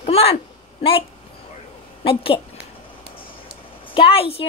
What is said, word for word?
Come on, med, med kit. Guys, you're